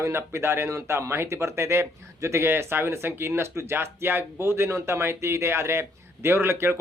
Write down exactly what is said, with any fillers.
ಸಾವಿನಪ್ಪಿದ್ದಾರೆ ಎನ್ನುವಂತ ಮಾಹಿತಿ ಬರ್ತಾ ಇದೆ. ಜೊತೆಗೆ ಸಾವಿನ ಸಂಖ್ಯೆ ಇನ್ನಷ್ಟು ಜಾಸ್ತಿ ಆಗಬಹುದು ಎನ್ನುವಂತ ಮಾಹಿತಿ ಇದೆ. ಆದರೆ ದೇವರಲ್ಲಿ ಕೇಳ್ಕೊಂಡು